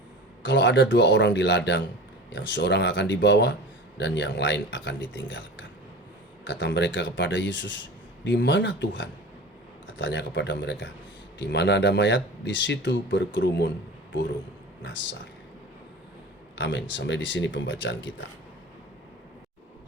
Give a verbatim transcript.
Kalau ada dua orang di ladang, yang seorang akan dibawa dan yang lain akan ditinggalkan. Kata mereka kepada Yesus, "Di mana Tuhan?" Katanya kepada mereka, "Di mana ada mayat, di situ berkerumun burung nasar." Amin. Sampai di sini pembacaan kita.